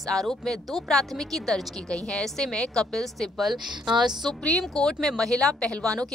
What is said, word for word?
आरोप में दो प्राथमिकी दर्ज की गई हैं। ऐसे में कपिल सिब्बल सुप्रीम कोर्ट में महिला पहलवानों की